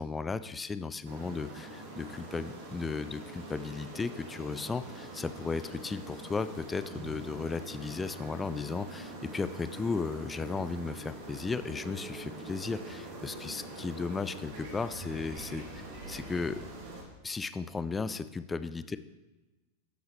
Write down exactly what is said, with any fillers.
moment-là, tu sais, dans ces moments de de culpa de de culpabilité que tu ressens, ça pourrait être utile pour toi peut-être de de relativiser à ce moment-là en disant: «Et puis après tout, heu, j'avais envie de me faire plaisir et je me suis fait plaisir». Parce que ce qui est dommage quelque part, c'est c'est c'est que si je comprends bien, cette culpabilité